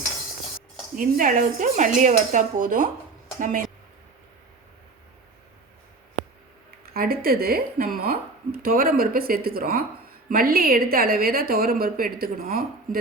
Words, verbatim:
இந்த அளவுக்கு மல்லியை வறுத்தா போதும். நம்ம அடுத்தது நம்ம துவரம் பருப்பை சேர்த்துக்கிறோம். மல்லி எடுத்த அளவே தான் துவரம் பருப்பு எடுத்துக்கணும். இந்த